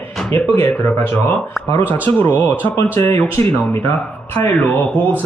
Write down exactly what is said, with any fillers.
예쁘게 들어가죠. 바로 좌측으로 첫 번째 욕실이 나옵니다. 타일로 고급스러운